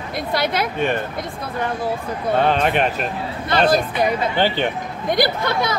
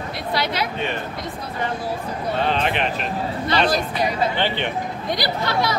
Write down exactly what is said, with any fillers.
Inside there? Yeah. It just goes around a little circle. Ah, I gotcha. Not awesome. Really scary, but... Thank you. They do pop out.